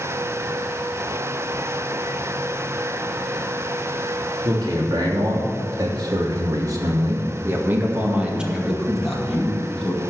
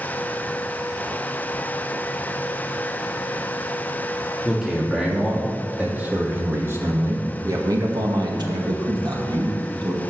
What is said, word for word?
Ok, very normal. That is certainly reasonable. We have made up our minds we have a good value. Good.